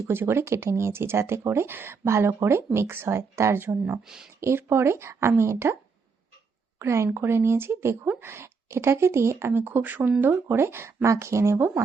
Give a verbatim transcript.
কুচি করে কেটে নিয়েছি যাতে করে ভালো করে মিক্স হয় তার জন্য। এরপরে আমি এটা গ্রাইন্ড করে নিয়েছি। দেখুন এটাকে দিয়ে আমি খুব সুন্দর করে মাখিয়ে নেব।